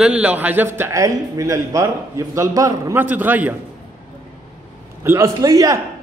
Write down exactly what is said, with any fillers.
لو حذفت ال من البر يفضل بر ما تتغير. الأصلية